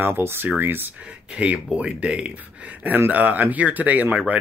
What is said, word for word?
novel series Cave Boy Dave. And uh, I'm here today in my writing